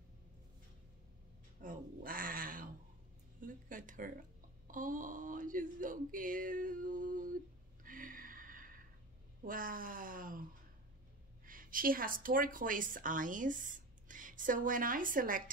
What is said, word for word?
Oh, wow. Look at her. Oh, she's so cute. Wow. She has turquoise eyes. So when I select